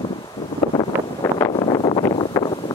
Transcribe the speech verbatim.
(no speech)